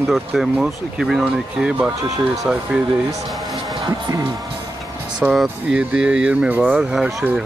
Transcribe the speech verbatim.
dört Temmuz iki bin on iki Bahçeşehir Sayfiye'deyiz. Saat yediye yirmi var. Her şey